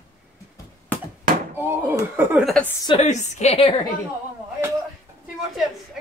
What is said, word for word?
Oh, that's so scary. One more, one more. Two more tips.